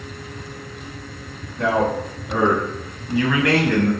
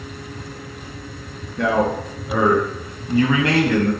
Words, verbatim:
Now, or you remained in